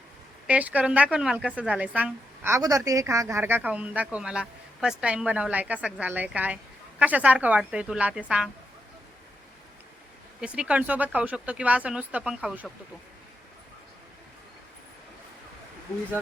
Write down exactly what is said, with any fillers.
Taste करून दाखव मला कसं झालंय सांग अगोदर. ते हे खा घारगा खाऊन दाखव मला. फर्स्ट टाइम बनवलाय कसा झालाय काय कशासारखं वाटतंय तुला ते सांग. ते श्रीखंड सोबत खाऊ शकतो किंवा असं नुसतं पण खाऊ शकतो तू.